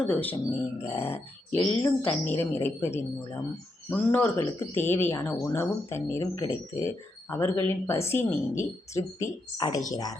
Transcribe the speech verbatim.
தோஷம் நீங்க எள்ளும் தண்ணீரும் இறைப்பதின் மூலம் முன்னோர்களுக்கு தேவையான உணவும் தண்ணீரும் கிடைத்து அவர்களின் பசி நீங்கி திருப்தி அடைகிறார்.